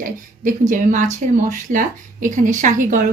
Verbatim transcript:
দেখুন যে আমি মাছের মশলা এখানে শাহি গরম